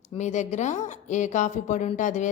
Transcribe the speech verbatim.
మీ దగ్గర ఏ కాఫీ పొడి ఉంటే అది